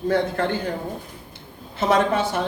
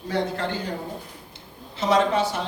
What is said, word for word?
में अधिकारी है वो हमारे पास आए।